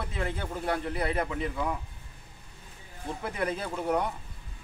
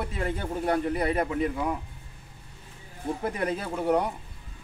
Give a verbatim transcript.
உற்பத்தி விலைக்கே கொடுக்கலாம்னு சொல்லி ஐடியா பண்ணியிருக்கோம். உற்பத்தி விலைக்கே கொடுக்குறோம்.